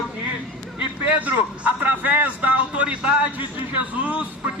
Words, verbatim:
E Pedro, através da autoridade de Jesus, porque